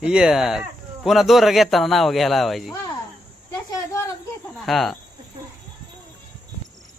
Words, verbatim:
ये पुन्हा दोर घेताना नाव घ्यायला लावायची. हा